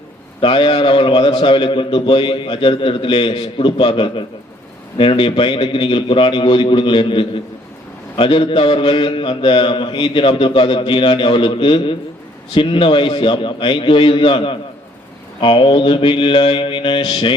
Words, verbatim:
தாயார் அவள் மதரசாவிலே கொண்டு போய் அஜரத் இடத்திலே கொடுப்பார்கள், என்னுடைய பையனுக்கு நீங்கள் குரானை ஓதி கொடுங்கள் என்று. அஜரத் அவர்கள் அந்த முஹிதீன் அப்துல் காதர் ஜீலானி அவர்களுக்கு சின்ன வயசு, ஐந்து வயது தான்.